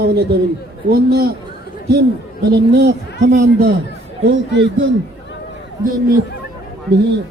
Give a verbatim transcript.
edelim. Onunla kim bilimli komanda ol keydin demek bihi